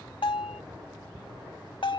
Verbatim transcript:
(no speech)